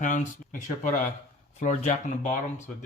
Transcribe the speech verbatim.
pounds. Make sure to put a floor jack on the bottom so